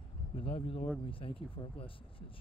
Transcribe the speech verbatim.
We love you, Lord, and we thank you for our blessings.